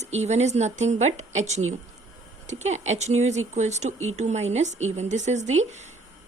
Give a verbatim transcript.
E one is nothing but h nu. ठीक है, h nu is equals to E two minus E one. This is the